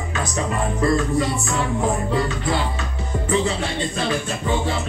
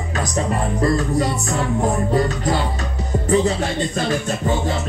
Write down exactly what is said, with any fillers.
Rasta man burn with some boy burn clock. Program like this, I better program